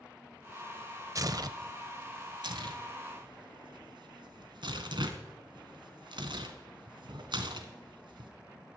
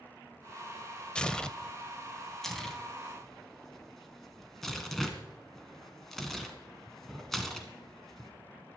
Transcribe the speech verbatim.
(no speech)